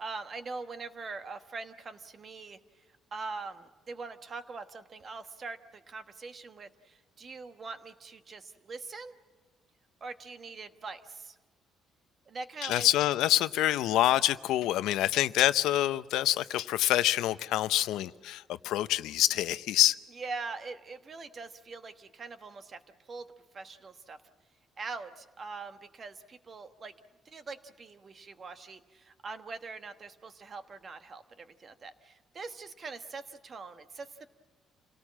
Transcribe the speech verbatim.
Um, I know whenever a friend comes to me, um, they want to talk about something, I'll start the conversation with, do you want me to just listen or do you need advice? And that kind of That's like, a that's a very logical. I mean, I think that's a that's like a professional counseling approach these days. yeah, it, it really does feel like you kind of almost have to pull the professional stuff out um, because people like they like to be wishy-washy on whether or not they're supposed to help or not help and everything like that. This just kind of sets the tone. It sets the